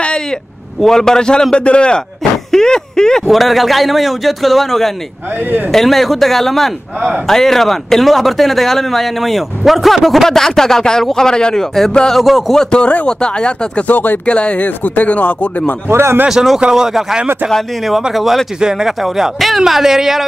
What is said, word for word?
علي والبرشالن بدلويا ورر galgacayna ma yahay ujeedkooda waan ogaanay ilmo ay ku dagaalamaan ay rabaan ilmo wax bartayna dagaalami maayaan nimanyo war koobka kubadda cagta galgacay lagu qabanayaan iyo eeba ogo kuwa toorey wata ciyaartaas ka soo qayb galay hees ku tagino ha ku dhiman wara meesha noo kala wada galgacay ma taqaaniin waa marka waa la jisay naga tago ilma adeeryaal